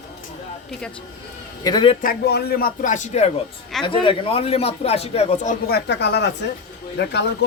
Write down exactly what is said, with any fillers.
ঠিক আছে, এটা রেট থাকবে অনলি মাত্র আশি টাকা গজ। আচ্ছা দেখেন অনলি মাত্র আশি টাকা গজ। অল্প কয়েকটা কালার আছে, এটা কালার